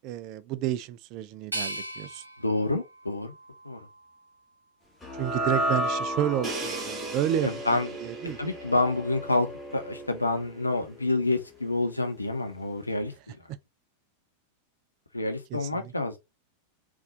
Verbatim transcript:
eee, bu değişim sürecini ilerletiyorsun. Doğru, doğru, çok doğru. Çünkü direkt ben, işte, şöyle olsun istiyorum, böyle Ya, ben yapacağım diye değil. tabii ki ben bugün kalkıp da, işte, ben no Bill Gates gibi olacağım diyemem. O realist mi ya? Realist olmak Kesinlikle. lazım.